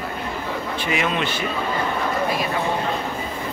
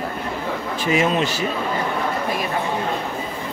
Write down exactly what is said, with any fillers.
최영호 씨?